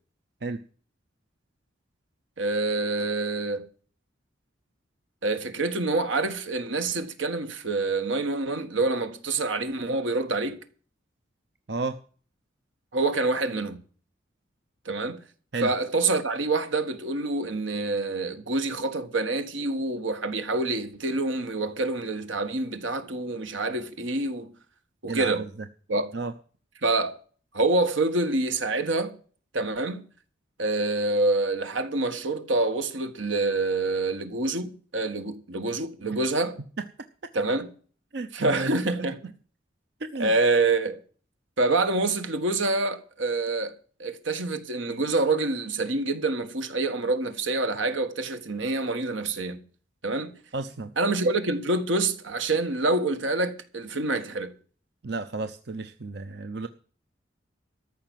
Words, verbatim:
حلو. آه آه، فكرته ان هو عارف الناس اللي بتتكلم في تسعة واحد واحد، اللي هو لما بتتصل عليهم وهو بيرد عليك. اه. هو كان واحد منهم. تمام. حلو. فاتصلت عليه واحدة بتقول له إن جوزي خطف بناتي وبيحاول يقتلهم ويوكلهم للتعابين بتاعته ومش عارف إيه و... ايه العبث وكده. ده؟ ف... اه. فهو فضل يساعدها. تمام. أه... لحد ما الشرطة وصلت ل... لجوزه أه... لجو... لجوزه لجوزها. تمام. ف... أه... فبعد ما وصلت لجوزها آه، اكتشفت ان جوزها راجل سليم جدا ما فيهوش اي امراض نفسيه ولا حاجه، واكتشفت ان هي مريضه نفسيا. تمام. اصلا. انا مش هقول لك البلوت تويست عشان لو قلتها لك الفيلم هيتحرق. لا خلاص، تقوليش في ال- البلوت.